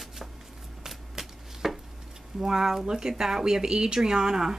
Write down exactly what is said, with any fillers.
Wow, look at that. We have Adriana.